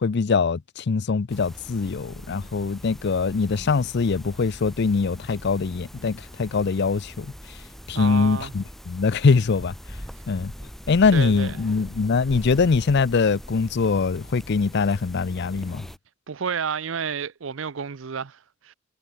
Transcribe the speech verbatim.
会比较轻松、比较自由，然后那个你的上司也不会说对你有太高的严、太太高的要求，挺啊，坦诚的，可以说吧。嗯，哎，那你对对。你你呢？你觉得你现在的工作会给你带来很大的压力吗？不会啊，因为我没有工资啊。